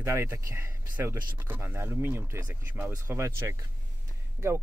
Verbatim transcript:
Dalej takie pseudo szczotkowane aluminium, tu jest jakiś mały schoweczek,